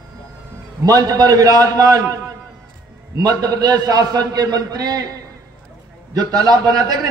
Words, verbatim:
मंच पर विराजमान मध्य प्रदेश शासन के मंत्री जो तालाब बनाते